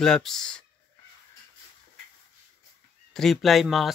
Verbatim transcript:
gloves, three ply mask,